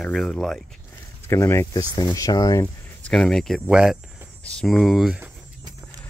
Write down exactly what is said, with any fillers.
I really like. It's going to make this thing shine. It's going to make it wet, smooth.